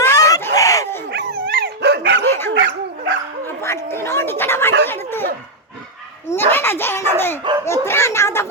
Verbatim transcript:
പട്ടിനോടിക്കണ വണ്ടിയെടുത്ത് ഇങ്ങനെയാണ് ചെയ്യണത്. എത്ര